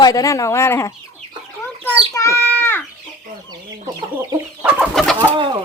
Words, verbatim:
ปล่อยตัวนั้นออกมาเลยค่ะ